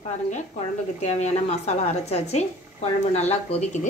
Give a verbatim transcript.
பாருங்கள், குழம்புக்கு தேவையான மசாலா அரைச்சாச்சு. குழம்பு நல்லா கொதிக்குது.